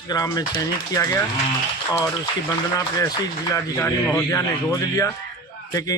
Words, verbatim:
ग्राम में चयनित किया गया और उसकी वंदना जैसी जिलाधिकारी महोदया ने गोद लिया। लेकिन